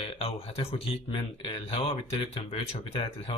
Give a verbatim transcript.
او هتاخد هيت من الهواء، بالتالي التمبريتشر بتاعه الهواء